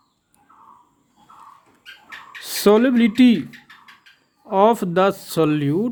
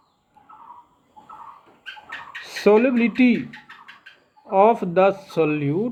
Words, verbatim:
Solubility of the solute